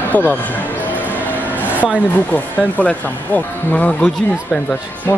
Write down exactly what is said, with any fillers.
To dobrze. Fajny Bukow, ten polecam. O, można godziny spędzać.